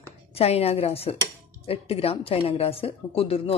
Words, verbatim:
China grass എട്ട് gram China grass കുതിർന്ന്